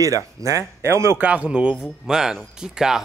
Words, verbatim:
Né? É o meu carro novo. Mano, que carro.